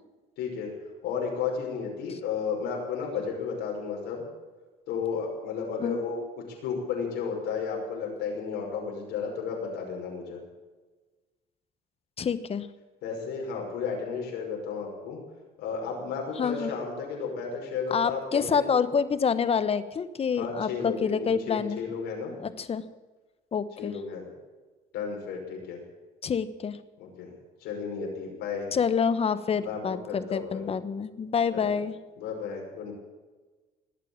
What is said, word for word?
ठीक है। और एक और चीज़ नहीं आती अ, मैं आपको ना बजट भी बता दूँगा सब। तो मतलब अगर हुँ। वो कुछ भी ऊपर-नीचे होता है या आपको लगता है कि नहीं आउट ऑफ बजट जा रहा है तो भी आप बता देना मुझे। ठीक है। वैसे हाँ, पूरी आइटिनरी शेयर करता हूँ आपको। अ, आप मैं आपको हाँ, पूरा हाँ। शाम तक या दोपहर तक शेयर करूँ आप आपके साथ और कोई भी जाने वाला है क्या कि हाँ, छह आपका लोग हैं अकेले का ही छह प्लान है? छह लोग हैं ना? अच्छा, छह ओके। लोग हैं। डन फिर ठीक है। ठीक है। ओके, चलिए नियति बाय। चलो हाँ, फिर मैं आपको बात करता करते हैं हूँ अपन फिर। बाद में। Bye, bye. Bye. Bye-bye, good